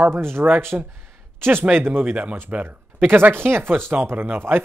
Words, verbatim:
Carpenter's direction just made the movie that much better. Because I can't foot stomp it enough. I